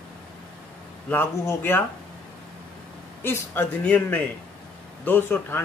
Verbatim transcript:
लागू हो गया। इस अधिनियम में दो सौ अठानवे